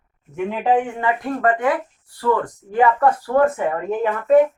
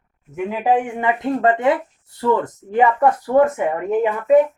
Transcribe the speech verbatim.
generator is nothing but a source, ये आपका source है और ये यहाँ पे